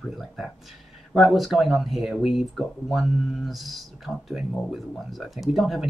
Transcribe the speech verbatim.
put it like that. Right, what's going on here? We've got ones, we can't do any more with ones, I think. We don't have any